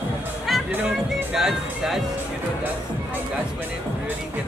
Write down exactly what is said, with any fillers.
You know, that's, that's, you know, that's, that's when it really gets